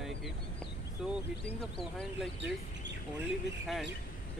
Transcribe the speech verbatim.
I hit. So hitting the forehand like this only with hand